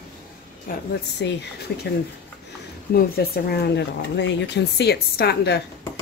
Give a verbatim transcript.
But let's see if we can move this around at all. Now you can see it's starting to